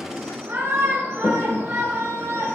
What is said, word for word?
(no speech)